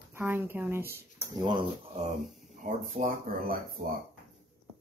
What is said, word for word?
Pine cone-ish. You want a um, hard flock or a light flock?